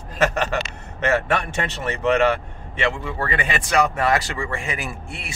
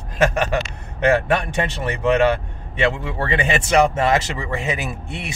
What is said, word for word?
Yeah, not intentionally, but uh, yeah, we, we're going to head south now. Actually, we're heading east.